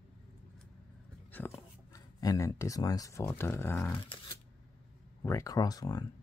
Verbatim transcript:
So, and then this one's for the uh, Red Cross one.